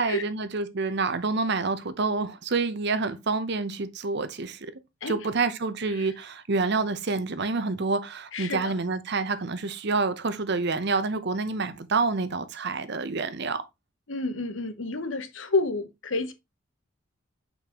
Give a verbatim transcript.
在真的就是哪儿都能买到土豆，所以也很方便去做，其实。就不哎。太受制于原料的限制嘛。因为很多你家里是的。面的菜，它可能是需要有特殊的原料，但是国内你买不到那道菜的原料。嗯嗯嗯，你用的是醋可以请